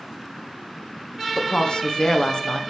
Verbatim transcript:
But Crofts was there last night.